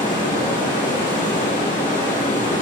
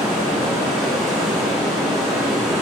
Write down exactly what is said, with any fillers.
(no speech)